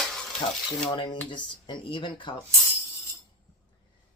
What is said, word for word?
cups, you know what I mean? Just an even cup.